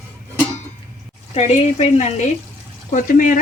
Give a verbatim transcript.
Ready అయిపోయిందండి. కొత్తిమీర